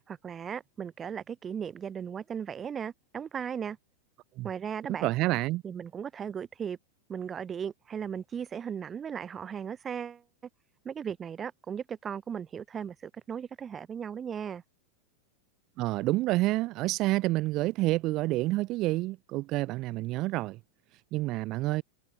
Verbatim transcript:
Hoặc là á, mình kể lại cái kỷ niệm gia đình qua tranh vẽ nè, đóng vai nè. Ngoài ra đó Đúng bạn, rồi há bạn. thì mình cũng có thể gửi thiệp, mình gọi điện hay là mình chia sẻ hình ảnh với lại họ hàng ở xa. Mấy cái việc này đó cũng giúp cho con của mình hiểu thêm về sự kết nối giữa các thế hệ với nhau đó nha. Ờ, đúng rồi ha, ở xa thì mình gửi thiệp rồi gọi điện thôi chứ gì. OK bạn, này mình nhớ rồi. Nhưng mà bạn ơi